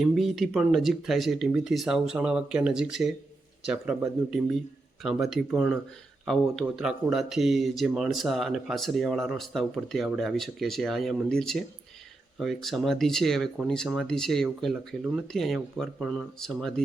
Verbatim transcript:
ટીંબીથી પણ નજીક થાય છે, ટીંબીથી સાવસાણા વાક્યા નજીક છે જાફરાબાદનું ટીંબી. ખાંભાથી પણ આવો તો ત્રાકુડાથી જે માણસા અને ફાસરિયાવાળા રસ્તા ઉપરથી આપણે આવી શકીએ છીએ. અહીંયા મંદિર છે. હવે એક સમાધિ છે, હવે કોની સમાધિ છે એવું કંઈ લખેલું નથી અહીંયા ઉપર, પણ સમાધિ